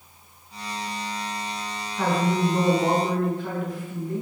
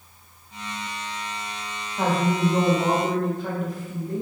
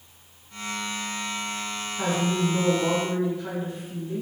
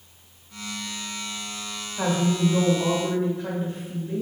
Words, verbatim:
As in, no robbery kind of thing.